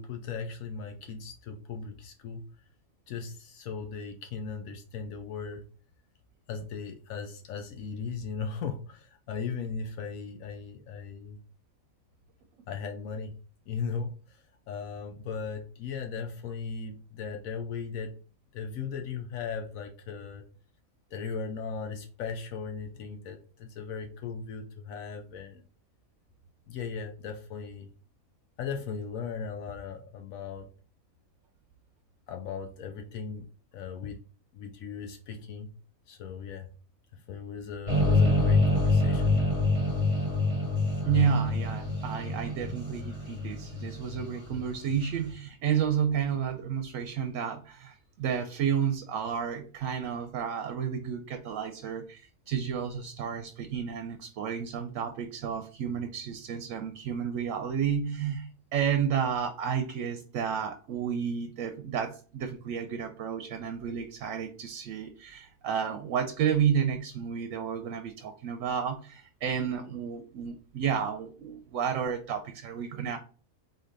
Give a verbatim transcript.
put actually my kids to public school just so they can understand the world as they as as it is, you know. uh, even if I I I I had money, you know. Uh, but yeah, definitely that that way, that the view that you have, like uh, that you are not special or anything. That that's a very cool view to have, and yeah, yeah, definitely. I definitely learn a lot uh, about about everything uh, with with you speaking. So yeah, definitely was a was a great conversation. Yeah, yeah, I, I definitely think this this was a great conversation, and it's also kind of a demonstration that the films are kind of a really good catalyzer to you also start speaking and exploring some topics of human existence and human reality. And uh, I guess that we def- that's definitely a good approach, and I'm really excited to see uh, what's gonna be the next movie that we're gonna be talking about, and w- w- yeah, what other topics are we gonna